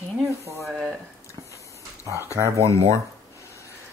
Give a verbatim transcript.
container for it. Oh, can I have one more?